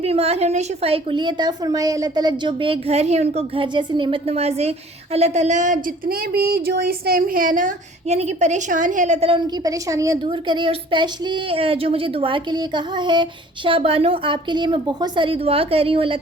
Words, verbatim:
बीमार हैं उन्हें शिफाई कुली अता फरमाए। अल्लाह ताला जो बेघर हैं उनको घर जैसी नेमत नवाजे। अल्लाह ताला जितने भी जो इस टाइम है ना यानी कि परेशान है, अल्लाह ताला उनकी परेशानियां दूर करे। और स्पेशली जो मुझे दुआ के लिए कहा है शाबानो, आपके लिए मैं बहुत सारी दुआ कर रही हूँ। अल्लाह